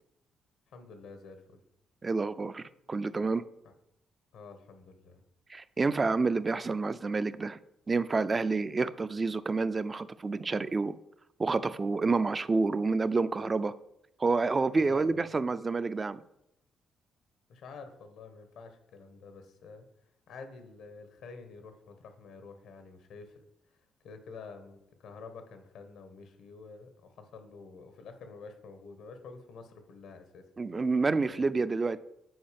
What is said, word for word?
الحمد لله زي الفل. ايه الاخبار؟ كله تمام؟ اه الحمد لله. ينفع يا عم اللي بيحصل مع الزمالك ده؟ ينفع الاهلي يخطف زيزو كمان زي ما خطفوا بن شرقي و... وخطفوا امام عاشور ومن قبلهم كهربا؟ هو هو في ايه؟ هو اللي اه بيحصل مع الزمالك ده يا عم؟ مش عارف والله، ما ينفعش الكلام ده، بس آه، عادي ال- الخاين يروح مطرح ما يروح، يعني مش هيفرق. كده كده كهربا كان خدنا ومشي و- وحصل له، وفي الاخر ما بقاش موجود، ما بقاش موجود في مصر كلها اساسا. م- مرمي في ليبيا دلوقتي.